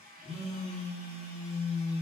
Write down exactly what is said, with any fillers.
(no speech)